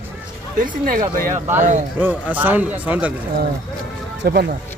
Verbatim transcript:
తెలిసిందే కదా sound sound చెప్పన్నా.